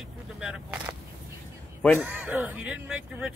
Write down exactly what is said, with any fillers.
For the medical. When he didn't make the rich